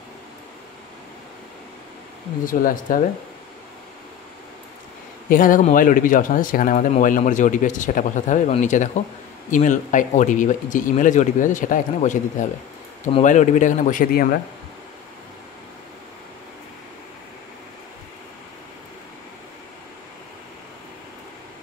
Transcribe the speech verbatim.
নিচে চলে আসতে হবে। এখানে দেখো মোবাইল ওটিপি যে অপশন আছে সেখানে আমাদের মোবাইল নম্বর যে ওটিপি আসছে সেটা বসাতে হবে এবং নিচে দেখো ইমেল আই ওটিপি যে ইমেলে যে ওটিপি আছে সেটা এখানে বসিয়ে দিতে হবে। তো মোবাইল ওটিপিটা এখানে বসিয়ে দিই আমরা।